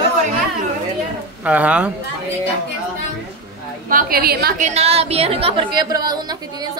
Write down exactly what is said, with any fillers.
Ajá. Más que bien, más que nada bien ricas porque he probado unas que tienen